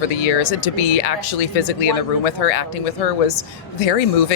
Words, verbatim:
for the years, and to be actually physically in the room with her, acting with her, was very moving.